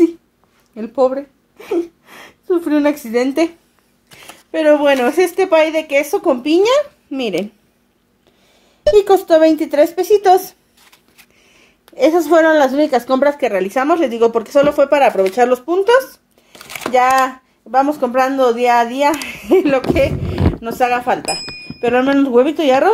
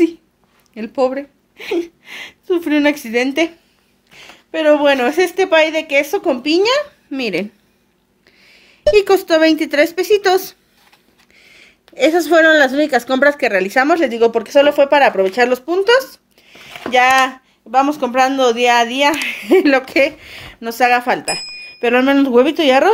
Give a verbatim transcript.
Sí, el pobre sufrió un accidente. Pero bueno, es este pay de queso con piña, miren. Y costó veintitrés pesitos. Esas fueron las únicas compras que realizamos, les digo, porque solo fue para aprovechar los puntos. Ya vamos comprando día a día lo que nos haga falta. Pero al menos huevito y arroz